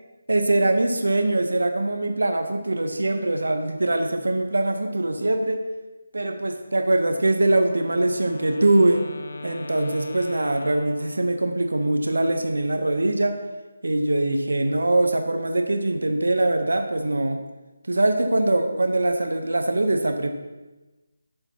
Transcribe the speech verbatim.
ese era mi sueño, ese era como mi plan a futuro siempre, o sea, literal, ese fue mi plan a futuro siempre, pero pues te acuerdas que desde la última lesión que tuve, entonces pues nada, realmente se me complicó mucho la lesión en la rodilla y yo dije, no, o sea, por más de que yo intenté, la verdad, pues no, tú sabes que cuando, cuando la salud, la salud está pre